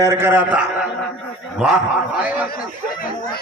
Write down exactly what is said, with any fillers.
तयार करा आता. वाह.